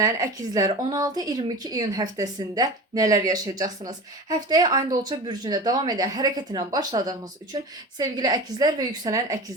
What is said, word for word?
Əkizlər, on altı iyirmi iki iyun həftəsində nələr yaşayacaqsınız? Həftəyə Ayın Dolça bürcündə davam edən hərəkətinə başladığımız üçün sevgili əkizlər və yüksələn əkizlər